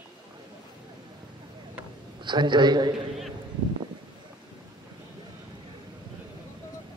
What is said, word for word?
Sanjay